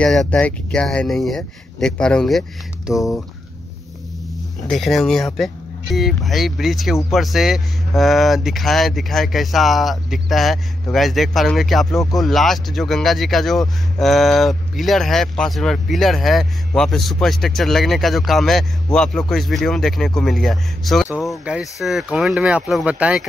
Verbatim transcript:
किया जाता है कि क्या है नहीं है, देख पा रहे होंगे तो देख रहे होंगे यहाँ पे कि भाई ब्रिज के ऊपर से दिखाए दिखाए कैसा दिखता है। तो गाइस देख पा रहे होंगे कि आप लोगों को लास्ट जो गंगा जी का जो पिलर है, पाँच नंबर पिलर है, वहाँ पे सुपर स्ट्रक्चर लगने का जो काम है वो आप लोग को इस वीडियो में देखने को मिल गया। सो so, गाइस कमेंट में आप लोग बताएं